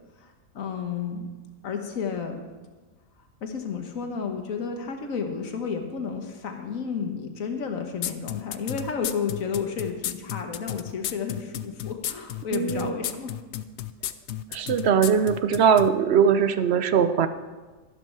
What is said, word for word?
嗯，而且而且怎么说呢？我觉得它这个有的时候也不能反映你真正的睡眠状态，因为他有时候觉得我睡得挺差的，但我其实睡得很舒服，我也不知道为什么。是的，就是不知道如果是什么受欢